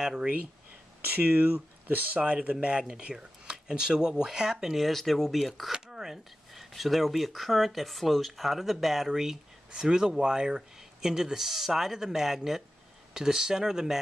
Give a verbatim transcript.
battery to the side of the magnet here. And so what will happen is there will be a current, so there will be a current that flows out of the battery through the wire into the side of the magnet to the center of the magnet